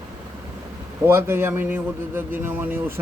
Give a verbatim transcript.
Huwag tayo yamin ni Kutita Dinamani Usa